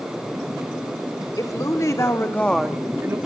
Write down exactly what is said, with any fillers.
If Lou need our regard,